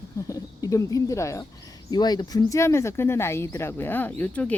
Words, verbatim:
이름도 힘들어요. 이 아이도 분지하면서 크는 아이더라고요. 이쪽에